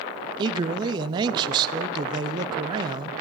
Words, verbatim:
Eagerly and anxiously did they look around